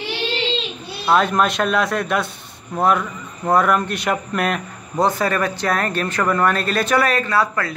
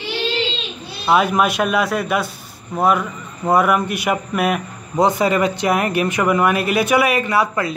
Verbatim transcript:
आज माशाल्लाह से दस मुहर्रम की शब में बहुत सारे बच्चे आए गेम शो बनवाने के लिए। चलो एक नात पढ़ ले।